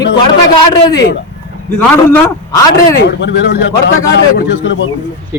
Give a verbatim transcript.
కొడతా ఆర్డర్ ఏది? ఆర్డర్ ఉందా? ఆర్డర్ ఏది? కొడతా ఆర్డర్